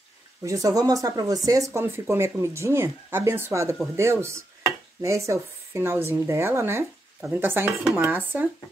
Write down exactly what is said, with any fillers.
Hoje eu só vou mostrar pra vocês como ficou minha comidinha, abençoada por Deus, né? Esse é o finalzinho dela, né? Tá vendo? Tá saindo fumaça.